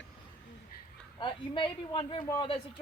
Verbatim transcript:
Uh, you may be wondering why there's a